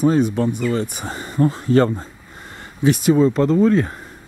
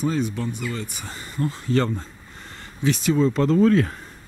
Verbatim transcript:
изба называется. Ну, явно гостевое подворье.